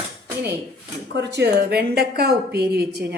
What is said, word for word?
ഇനി കുറച്ച് വെണ്ടക്ക ഉപ്പേരി വെച്ച്